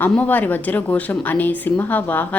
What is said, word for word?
అమ్మవారి వజ్రఘోషం అనే సింహ వాహన